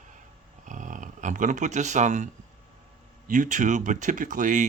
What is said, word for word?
Uh, I'm going to put this on YouTube, but typically